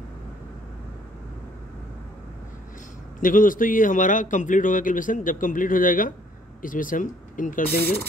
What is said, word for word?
देखो दोस्तों, ये हमारा कंप्लीट होगा कैलिब्रेशन। जब कंप्लीट हो जाएगा इसमें से हम इन कर देंगे